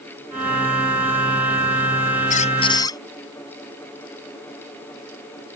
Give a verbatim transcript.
(no speech)